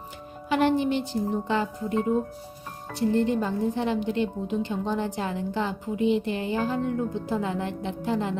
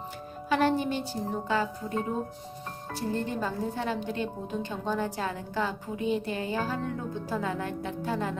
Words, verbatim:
하나님의 진노가 불의로 진리를 막는 사람들이 모두 경건하지 않은가? 불의에 대하여 하늘로부터 나타나나